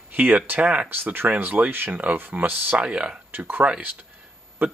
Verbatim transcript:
He attacks the translation of Messiah to Christ, but